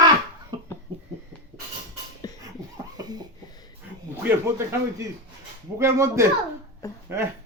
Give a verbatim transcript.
বুকের মধ্যে খামিছিস বুকের মধ্যে হ্যাঁ